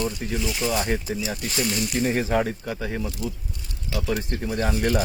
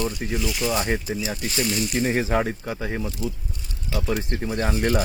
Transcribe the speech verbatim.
वरती जे लोक आहेत त्यांनी अतिशय मेहनतीने हे झाड इतकं आता हे मजबूत परिस्थितीमध्ये आणलेलं आहे.